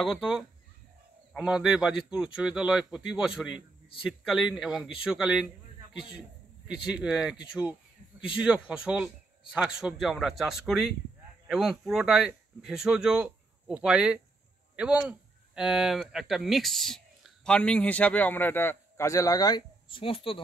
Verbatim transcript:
স্বাগত। আমাদের বাজিতপুর উচ্চ বিদ্যালয় প্রতি বছরই শীতকালীন এবং গ্রীষ্মকালীন কিছু কিছু কিছু কৃষিজ ফসল শাকসবজি আমরা চাষ করি এবং পুরোটাই ভেষজ উপায়ে এবং একটা মিক্স ফার্মিং হিসাবে আমরা এটা কাজে লাগাই। সমস্ত